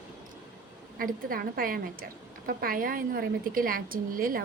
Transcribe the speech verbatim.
അടുത്തതാണ് പയാമെറ്റർ. അപ്പോൾ പയ എന്ന് പറയുമ്പോഴത്തേക്ക് ലാറ്റിനിൽ